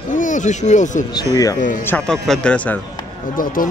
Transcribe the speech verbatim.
شي شويه وصل شويه. شحال عطاوك في هاد الدرس هذا؟ هذا